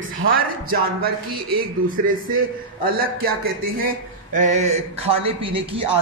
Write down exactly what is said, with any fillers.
हर जानवर की एक दूसरे से अलग क्या कहते हैं खाने पीने की